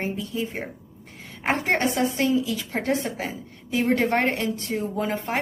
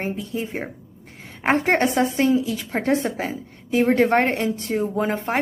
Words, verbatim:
behavior. After assessing each participant, they were divided into one of five